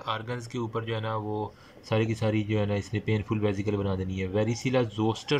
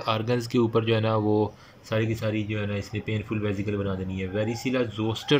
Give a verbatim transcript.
Organs के ऊपर जो है ना वो सारी की सारी जो है ना इसने पेनफुल वेजिकल बना देनी है। वेरिसिला जोस्टर